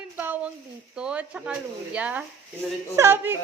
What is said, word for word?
Bawang dito, tsaka luya. Sabi